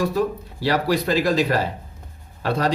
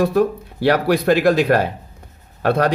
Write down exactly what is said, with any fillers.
दोस्तों ये आपको स्फेरिकल दिख रहा है, अर्थात